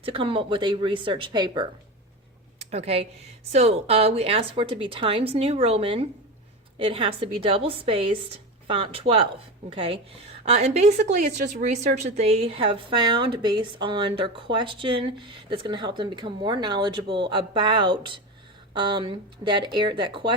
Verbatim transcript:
to come up with a research paper. Okay, so uh, we asked for it to be Times New Roman. It has to be double spaced, font twelve. Okay, uh, and basically it's just research that they have found based on their question that's going to help them become more knowledgeable about um, that air that question.